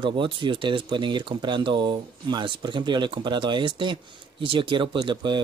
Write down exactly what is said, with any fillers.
robots y ustedes pueden ir comprando más. Por ejemplo, yo le he comprado a este y si yo quiero pues le puedo